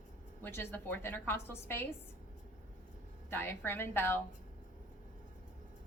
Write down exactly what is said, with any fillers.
which is the fourth intercostal space, diaphragm and bell,